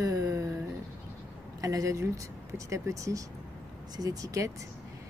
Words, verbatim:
euh, à l'âge adulte, petit à petit, ces étiquettes.